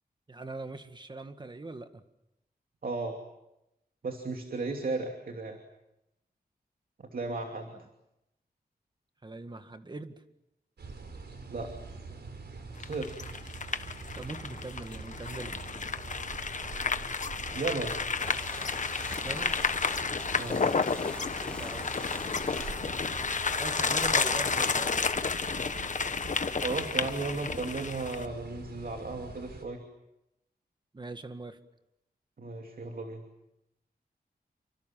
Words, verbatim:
يعني انا لو ماشي في الشارع ممكن الاقيه ولا لا؟ اه، بس مش تلاقيه سارح كده يعني، هتلاقيه مع حد. هلاقيه مع حد قرد؟ لا، صفر. طب ممكن نكمل يعني نكمل. جمل. جمل. آه. ماشي حاجة من الارض ولا؟ خلاص يا عم، يلا نكملها، ننزل على القهوة كده شوية. ماشي انا موافق. ماشي، يلا بينا.